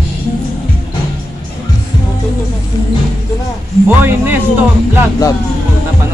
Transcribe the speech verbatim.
Boy Nesto Vlog. Vlog.